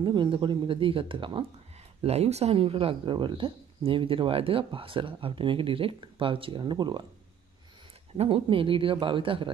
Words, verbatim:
මෙන්නකොට මිලදී ගත්ත ගමන් ලයිව් සහ නියුට්‍රල් අග්‍රවලට මේ විදිහට වයර් දෙක පාස් කරලා අපිට මේක ඩිරෙක්ට් පාවිච්චි කරන්න පුළුවන්. නමුත් මේ එල් ඊ ඩී එක භාවිත කරද්දී